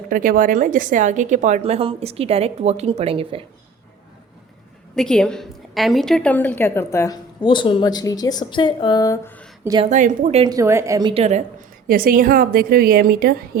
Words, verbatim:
Chapter के बारे में, जिससे आगे के पार्ट में हम इसकी डायरेक्ट वर्किंग पढ़ेंगे। फिर देखिए एमीटर टर्मिनल क्या करता है वो समझ लीजिए। सबसे ज़्यादा इम्पोर्टेंट जो है एमीटर है। जैसे यहाँ आप देख रहे हो ये एमीटर,